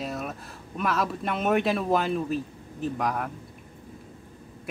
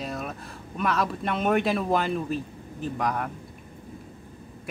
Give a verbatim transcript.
umaabot ng more than one week, di ba?